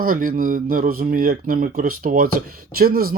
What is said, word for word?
взагалі не, не розумію, як ними користуватися. Чи не знаю.